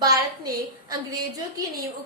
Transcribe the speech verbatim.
भारत ने अंग्रेजों की नींव